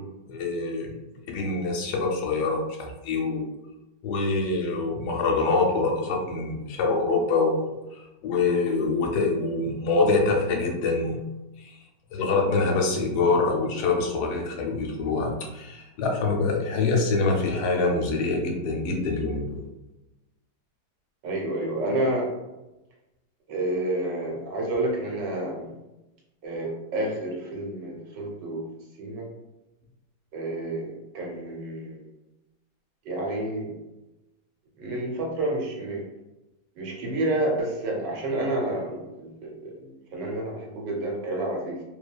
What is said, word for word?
آه، جايبين ناس شباب صغيرة ومش عارف ايه و... و... ومهرجانات ورقصات من شرق أوروبا و... و... وت... ومواضيع تافهة جدا، الغرض منها بس إيجار أو الشباب الصغيرين يدخلوا يدخلوها. لا، فبقى الحقيقة السينما في حالة مزرية جدا جدا اليومين دول. ايوه ايوه. انا آه عايز اقول لك ان انا آه اخر فيلم دخلته في السينما آه كان من يعني من فترة مش م- مش كبيرة، بس عشان انا ال- ال- الفنان اللي انا بحبه جدا كريم عبد العزيز.